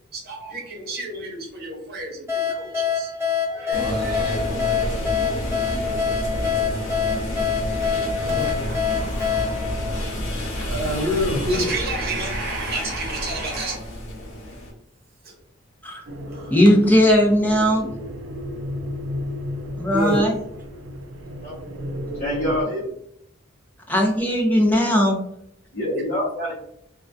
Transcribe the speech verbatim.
Stop picking cheerleaders for your friends and pick coaches. You there now? Right? Can y'all hear? I hear you now. Yeah, it's outside.